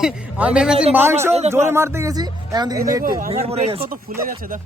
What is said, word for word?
আমি ভেবেছি মাংস জোরে মারতে গেছি এখন দেখি নেট ভেঙে পড়ে গেছে। কত ফুলে গেছে দেখো।